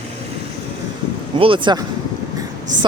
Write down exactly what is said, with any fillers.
Вулиця